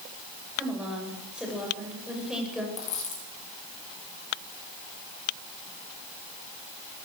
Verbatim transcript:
"Come along," said Lawford, with a faint gurgle.